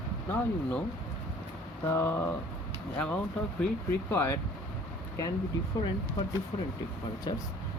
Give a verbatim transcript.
Now you know the amount of heat required can be different for different temperatures.